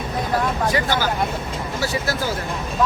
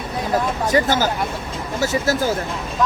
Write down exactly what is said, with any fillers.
शेट थांबा, आता शेट त्यांचा होता.